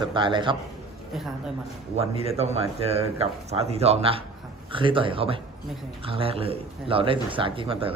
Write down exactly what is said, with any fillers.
สไตล์อะไรครับไปค้างต่อยหมัดวันนี้จะต้องมาเจอกับฟ้าสีทองนะเคยต่อยเขาไหมไม่เคยครั้งแรกเลยเราได้ศึกษาเก่งมาต่อย